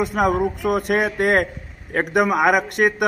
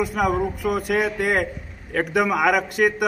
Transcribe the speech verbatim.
વૃક્ષો છે તે એકદમ આરક્ષિત